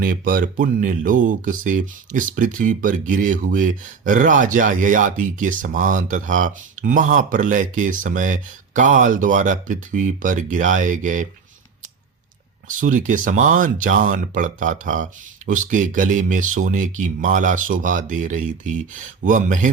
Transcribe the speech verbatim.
पर पुण्य लोक से इस पृथ्वी पर गिरे हुए राजा ययाति के समान तथा महाप्रलय के समय काल द्वारा पृथ्वी पर गिराए गए सूर्य के समान जान पड़ता था। उसके गले में सोने की माला शोभा दे रही थी। वह महेंद्र